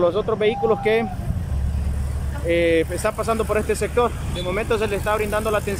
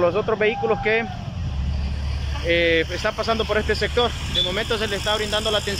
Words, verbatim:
Los otros vehículos que eh, están pasando por este sector, de momento se les está brindando la atención.